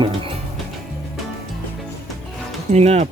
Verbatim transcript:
ไม่น่า